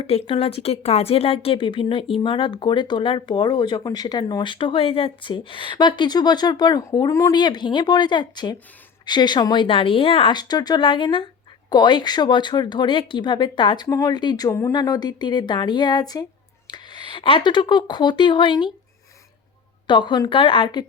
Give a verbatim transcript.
টেকনোলজিকে কাজে লাগিয়ে বিভিন্ন ইমারত গড়ে তোলার পরও যখন সেটা নষ্ট হয়ে যাচ্ছে বা কিছু বছর পর হুড়মুড়িয়ে ভেঙে পড়ে যাচ্ছে, সে সময় দাঁড়িয়ে আশ্চর্য লাগে না কয়েকশো বছর ধরে কিভাবে তাজমহলটি যমুনা নদীর তীরে দাঁড়িয়ে আছে? এতটুকু ক্ষতি হয়নি তখনকার আর্কিটেক্ট